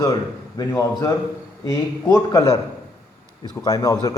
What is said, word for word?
when you observe a coat color, इसको काय में ऑब्जर्व